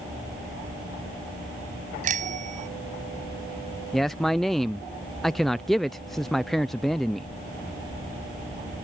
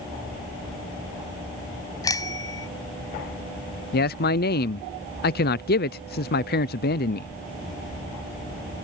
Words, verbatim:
You ask my name. I cannot give it, since my parents abandoned me.